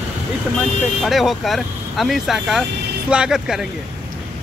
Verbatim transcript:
इस मंच पे खड़े होकर अमित शाह का स्वागत करेंगे।